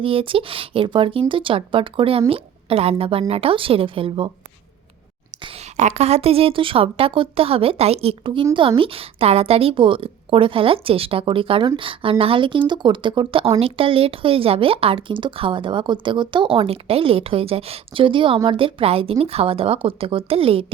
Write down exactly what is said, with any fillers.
দিয়েছি। এরপর কিন্তু চটপট করে আমি রান্না বান্নাটাও সেরে ফেলবো। একা হাতে যেহেতু সবটা করতে হবে তাই একটু কিন্তু আমি তাড়াতাড়ি করে ফেলার চেষ্টা করি, কারণ নাহলে কিন্তু করতে করতে অনেকটা লেট হয়ে যাবে আর কিন্তু খাওয়া দাওয়া করতে করতেও অনেকটাই লেট হয়ে যায়। যদিও আমাদের প্রায় দিনই খাওয়া দাওয়া করতে করতে লেট